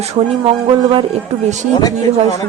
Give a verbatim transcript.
শনি মঙ্গলবার একটু বেশি ভিড় হয়।